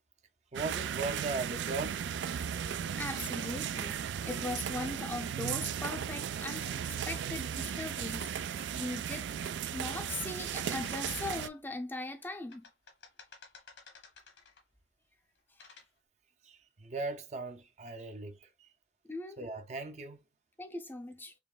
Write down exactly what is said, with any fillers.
Was it worth the effort? Absolutely. It was one of those perfect, unexpected discoveries. You did not see the soul the entire time. That sounds idyllic. So Mhm. yeah, thank you. Thank you so much.